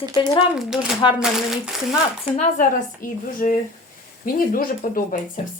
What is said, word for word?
тридцять грамів, дуже гарна мені ціна, ціна зараз і дуже, мені дуже подобається все.